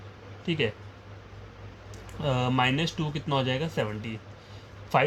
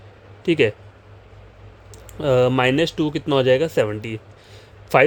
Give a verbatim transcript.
ठीक है, minus two कितना हो जाएगा सेवेंटी, फाइव